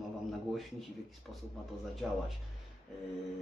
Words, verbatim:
ma Wam nagłośnić i w jaki sposób ma to zadziałać.